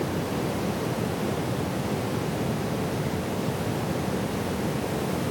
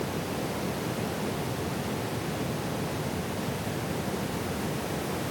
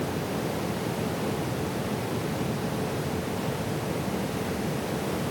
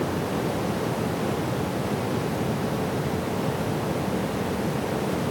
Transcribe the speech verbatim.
(no speech)